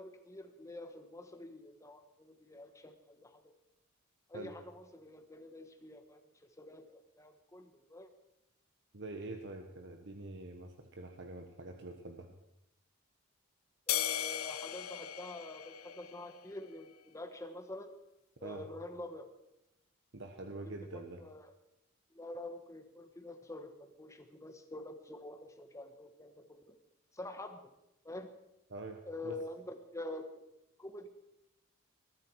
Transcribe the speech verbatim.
كثير بلايرز المصري يتعاملون برياكشن اي حدا اي حدا مصري يقدر يدعس فيها فاهم مسلسلات افلام كله فاهم. زي ايه طيب كده اديني مثل كده حاجة من الحاجات اللي بتحبها. آه، حاجات بحبها بحب اسمعها كتير الاكشن مثلا. آه، اه ابراهيم الابيض ده حلو ممكن جدا يكون ده. آه، لا لا ممكن يكون في ناس ما بتحبوش وفي ناس تقول لك ذوقه وحش ومش عارف ايه والكلام ده كله بس انا حابه فاهم. ايوه بص. آه، عندك آه، كوميدي